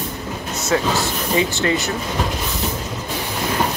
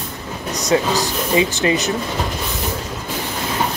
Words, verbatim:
six, eight station.